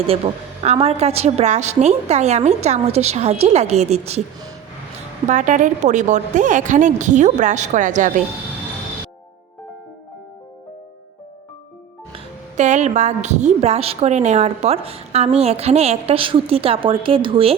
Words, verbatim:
দেব। আমার কাছে ব্রাশ নেই, তাই আমি চামচের সাহায্যে লাগিয়ে দিচ্ছি। বাটারের পরিবর্তে এখানে ঘিও ব্রাশ করা যাবে। তেল বা ঘি ব্রাশ করে নেওয়ার পর আমি এখানে একটা সুতি কাপড়কে ধুয়ে